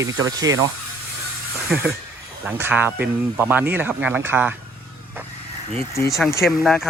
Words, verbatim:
มีจระเข้เนาะ หลังคาเป็นประมาณนี้แหละครับงานหลังคานี่จีช่างเข้มนะครับ